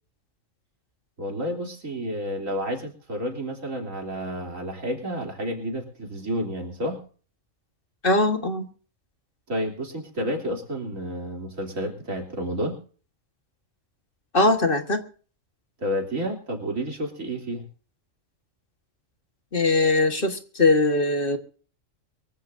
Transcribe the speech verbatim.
والله بصي، آه، لو عايزة تتفرجي مثلا على على حاجة على حاجة جديدة في التلفزيون يعني، صح؟ اه اه. طيب بصي، انت تابعتي اصلا آه، مسلسلات بتاعت رمضان؟ اه تابعتها. تابعتيها؟ طب قولي لي شفتي ايه فيها؟ آه، شفت آه،